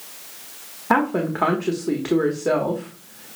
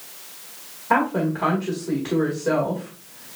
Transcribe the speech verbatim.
half unconsciously to herself,